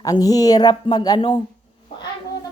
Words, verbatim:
Ang hirap mag ano.